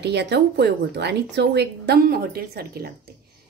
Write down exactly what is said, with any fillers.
याचा उपयोग होतो आणि चव एकदम हॉटेल सारखी लागते।